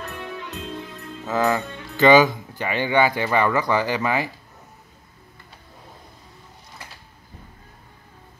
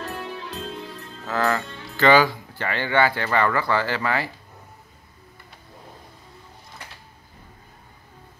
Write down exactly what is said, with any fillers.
à, cơ chạy ra chạy vào rất là êm ái.